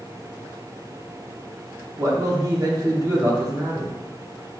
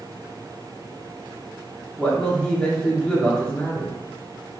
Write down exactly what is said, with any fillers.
What will he eventually do about this matter?